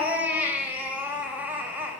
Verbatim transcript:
(no speech)